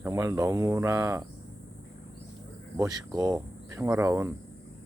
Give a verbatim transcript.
정말 너무나 멋있고 평화로운